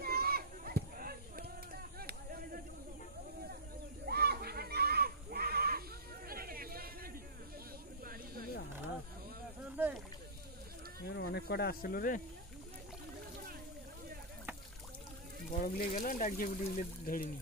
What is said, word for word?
অনেক কটা আসছিল রে বড়গুলি গেল ডাকিয়ে গুটিগুলি ধরিনি